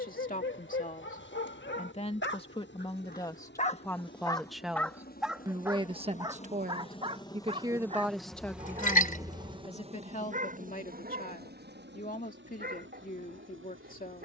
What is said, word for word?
should stop themselves, and then 'twas put among the dust, upon the closet shelf. And where the sentence toiled, you could hear the bodice tug behind you, as if it held but the might of a child. You almost pitied it, you, it worked so.